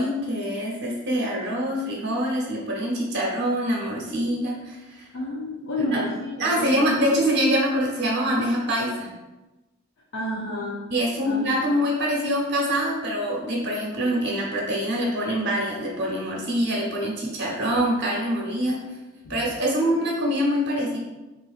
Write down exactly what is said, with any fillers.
que es, este, arroz, frijoles, le ponen chicharrón, la morcilla. Ah ah, se llama de hecho, se ya ya me acordé, se llama bandeja paisa. Y es un plato muy parecido a un casado, pero di, por ejemplo, en en la proteína le ponen varias, le ponen morcilla, le ponen chicharrón, carne molida, pero es es una comida muy parecida.